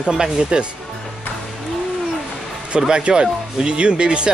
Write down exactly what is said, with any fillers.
Come back and get this. For the backyard. You, you and baby Seth.